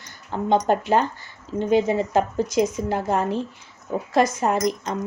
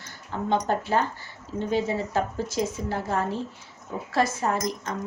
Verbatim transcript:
అమ్మ పట్ల నువ్వేదైనా తప్పు చేసినా కానీ ఒక్కసారి అమ్మ